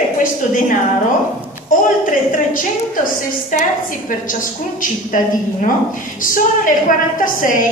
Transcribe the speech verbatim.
Questo denaro, oltre trecento sesterzi per ciascun cittadino, sono nel quarantasei